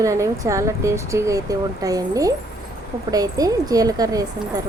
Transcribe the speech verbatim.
అనేవి చాలా టేస్టీగా అయితే ఉంటాయండి. ఇప్పుడైతే జీలకర్ర వేసిన తర్వాత